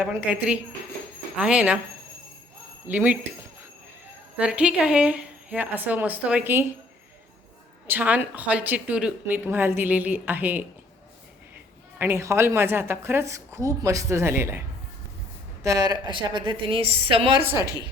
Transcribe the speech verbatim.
पण काहीतरी आहे ना लिमिट. तर ठीक आहे, हे असं मस्तपैकी छान हॉलची टूर मी तुम्हाला दिलेली आहे. आणि हॉल माझा आता खरंच खूप मस्त झालेला आहे. तर अशा पद्धतीने समरसाठी